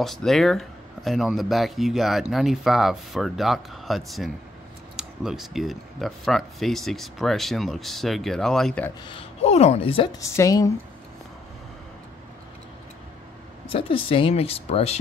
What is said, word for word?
there, and on the back you got ninety-five for Doc Hudson. Looks good. The front face expression looks so good. I like that. Hold on, is that the same? Is that the same expression?